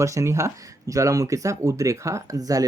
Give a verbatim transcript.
वर्षांनी हा ज्वालामुखीचा उद्रेक हा झालेला